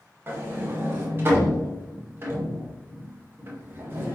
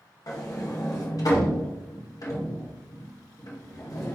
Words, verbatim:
(no speech)